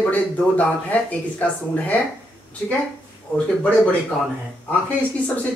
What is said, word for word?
बड़े दो दांत है, एक इसका सूंड है, ठीक है, और उसके बड़े बड़े कान हैं। आंखें इसकी सबसे